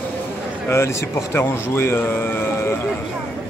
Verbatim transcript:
Euh, les supporters ont joué euh,